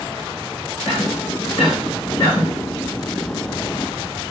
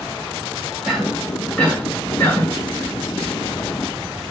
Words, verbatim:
(no speech)